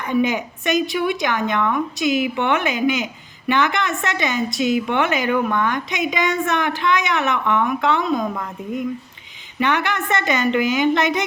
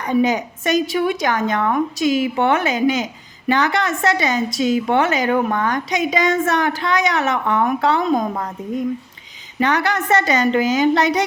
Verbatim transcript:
နဲ့စိန်ချူးကြာညောင်ကြည်ဘောလေနဲ့နာကဆက်တန်ကြည်ဘောလေတို့မှာထိတ်တန်းစားထားရလောက်အောင်ကောင်းမွန်ပါသည်နာကဆက်တန်တွင်လှိုက်